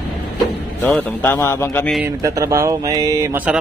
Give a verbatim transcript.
So, tama-tama habang kami nagtatrabaho, may masarap